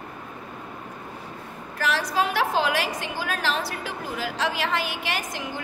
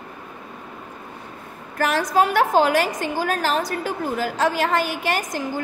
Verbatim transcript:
Transform the following singular nouns into plural. अब यहाँ ये क्या है, सिंगुलर